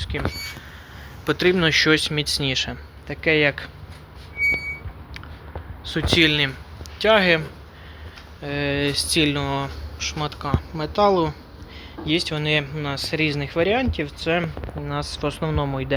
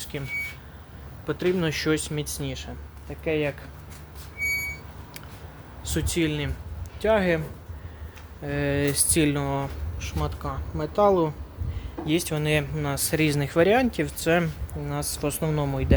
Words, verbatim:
потрібно щось міцніше. Таке як суцільні тяги е, з цільного шматка металу. Є вони у нас різних варіантів. Це у нас в основному йде